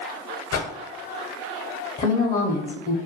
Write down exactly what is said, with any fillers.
Coming along it.